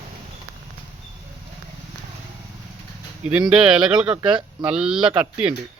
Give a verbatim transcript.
ഇതിൻ്റെ ഇലകൾക്കൊക്കെ നല്ല കട്ടിയുണ്ട്.